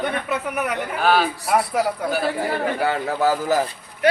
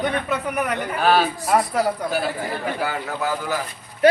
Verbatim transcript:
तुम्ही प्रसन्न झाले ना? चला चला बाजूला.